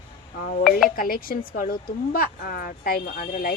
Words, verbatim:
ಒಳ್ಳೆ ಕಲೆಕ್ಷನ್ಸ್ಗಳು ತುಂಬ ಟೈಮ್ ಅಂದರೆ ಲೈಫ್